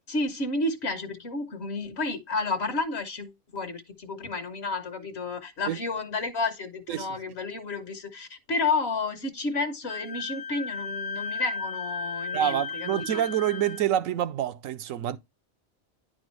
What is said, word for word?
Sì, sì, mi dispiace perché comunque come di- poi allora parlando esce fuori perché tipo prima hai nominato, capito, la Sì, fionda, le cose, ho detto sì, sì, no, che sì. bello, io pure ho visto, però se ci penso e mi ci impegno non, non mi vengono in mente, Brava, non ti capito? vengono in mente la prima botta, insomma.